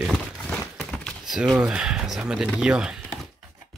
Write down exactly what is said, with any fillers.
So, was haben wir denn hier?